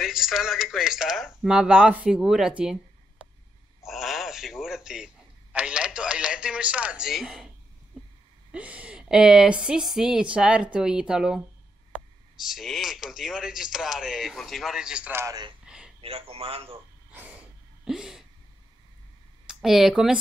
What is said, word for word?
registrando anche questa? Ma va, figurati. Ah, figurati. Hai letto, hai letto i messaggi? Eh, sì, sì, certo, Italo. Sì, continua a registrare, continua a registrare, mi raccomando. E come